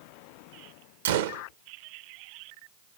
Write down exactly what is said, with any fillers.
(no speech)